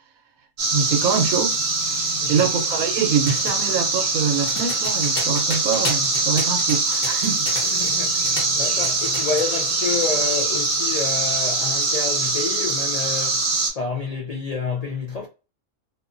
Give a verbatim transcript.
Mais c'est quand même chaud. Et là, pour travailler, j'ai dû fermer la porte de la fenêtre, là, et je ne rappelle pas, ça va être un fou. D'accord. Et tu voyages un petit peu euh, aussi euh, à l'intérieur du pays, ou même euh, parmi les pays, euh, un pays limitrophes?